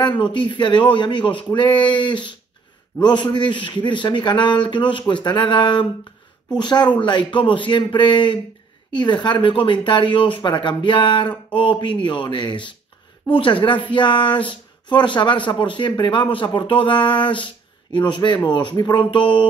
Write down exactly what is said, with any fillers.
Gran noticia de hoy, amigos culés. No os olvidéis suscribirse a mi canal, que no os cuesta nada. Pulsar un like como siempre y dejarme comentarios para cambiar opiniones. Muchas gracias. Forza Barça por siempre, vamos a por todas. Y nos vemos muy pronto.